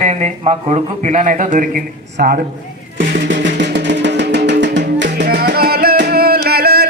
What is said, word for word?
మా కొడుకు పిల్లనైతే దొరికింది సాడు.